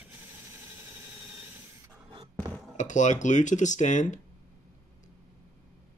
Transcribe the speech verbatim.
Apply glue to the stand.